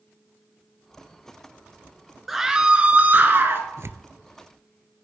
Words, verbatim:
(no speech)